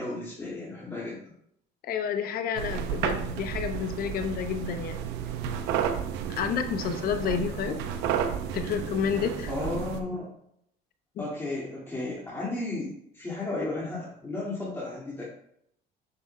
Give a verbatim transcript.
أوي بالنسبة لي، أنا باحبها جدًا. أيوه دي حاجة أنا بجد دي حاجة بالنسبة لي جامدة جدًا يعني. عندك مسلسلات زي دي طيب تrecommended؟ آه، أوكي، أوكي. عندي في حاجة قريبة منها، اللي هو المفضل عندي ده